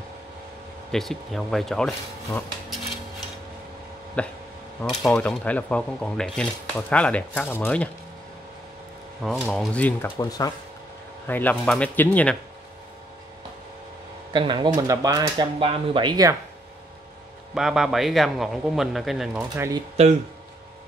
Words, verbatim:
Dây xích thì không vay chỗ đây. Đó. Đây, nó phôi tổng thể là phôi cũng còn đẹp như này, phôi khá là đẹp, khá là mới nha. Nó ngọn zin carbon sắt hai mươi lăm ba mét chín nha nè. Cân nặng của mình là ba trăm ba mươi bảy gam, ba trăm ba mươi bảy gam. Ngọn của mình là cái này ngọn hai ly tư.